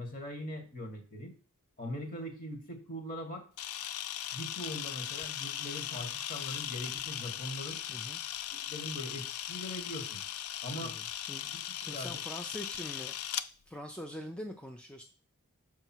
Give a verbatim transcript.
Mesela yine bir örnek vereyim. Amerika'daki yüksek kurullara bak. Birçoğunda mesela Türklerin, Pakistanların, gerekirse Japonların, Türklerin böyle etkisini görebiliyorsun. Ama hı hı. Sen Fransa için mi? Fransa özelinde mi konuşuyorsun?